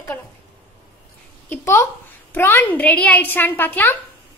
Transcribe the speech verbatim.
இப்போ prawn ready ஆயிடுச்சான்னு பார்க்கலாம்.